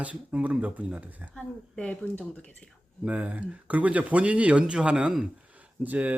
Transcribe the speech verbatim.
하시는 분은 몇 분이나 되세요? 한 네 분 정도 계세요. 네. 음. 그리고 이제 본인이 연주하는 이제